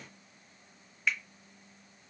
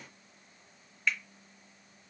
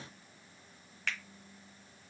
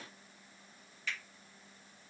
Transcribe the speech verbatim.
(no speech)